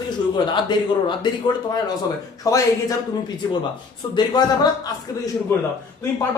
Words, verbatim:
শুরু করে দাও, আর দেরি করো না, আর দেরি করলে তোমার লস হবে, সবাই এগিয়ে যাবে, তুমি পিছিয়ে পড়বা। সো দেরি করা যাবে না, আজকে থেকে শুরু করে দাও, তুমি পারবা।